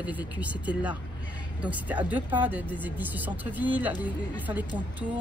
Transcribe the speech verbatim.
j'avais vécu, c'était là. Donc c'était à deux pas des églises du centre-ville, il fallait qu'on tourne.